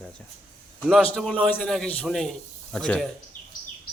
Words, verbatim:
নষ্ট বলে হয়েছে নাকি শুনি। আচ্ছা